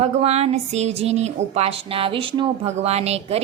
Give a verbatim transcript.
ભગવાન શિવજીની ઉપાસના વિષ્ણુ ભગવાને કરી